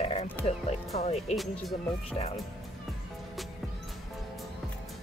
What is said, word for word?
there and put like probably eight inches of mulch down.